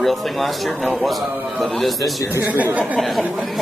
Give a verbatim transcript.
Real thing last year? No, it wasn't. But it is this year. Yeah.